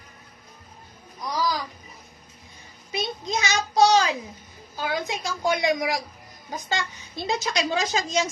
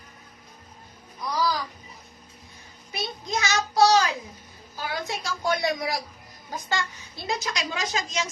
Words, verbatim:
Oh. Pink gihapon. Or unsay kang color murag basta hindi siya kay mura siya giyang